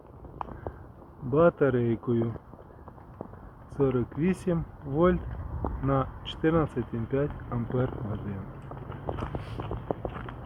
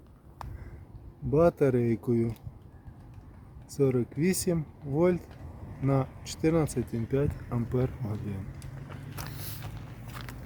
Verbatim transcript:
батарейкою сорок вісім вольт на чотирнадцять і п'ять ампер годин.